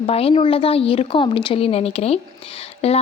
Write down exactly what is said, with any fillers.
பயனுள்ளதாக இருக்கும் அப்படின்னு சொல்லி நினைக்கிறேன்.